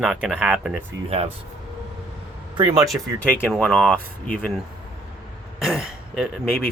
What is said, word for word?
not going to happen if you have, pretty much if you're taking one off, even maybe